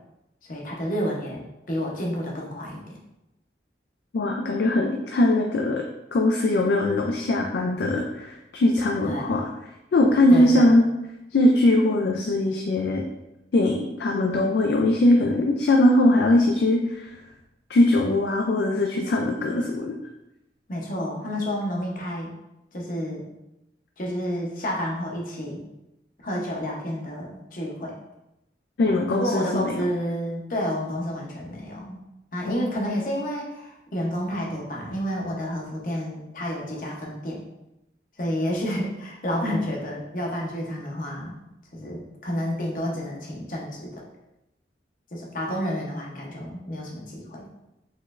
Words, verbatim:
所以他的日文也比我进步的更快一点。哇，感觉很看那个公司有没有那种下班的聚餐文化，因为我看就对像日剧或者是一些电影，他们都会有一些可能下班后还要一起去居酒屋啊，或者是去唱个歌什么的。没错，他们说农民开就是就是下班后一起喝酒聊天的聚会。啊，那你们公不过我的公司是没有？司，对，我们公司完全没有。啊，因为可能也是因为员工太多吧，因为我的和服店它有几家分店，所以也许老板觉得要办聚餐的话，就是可能顶多只能请正职的，这种打工人员的话，应该就没有什么机会。